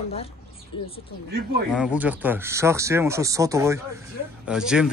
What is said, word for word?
Бул жакта шакшы ошо сотолой жем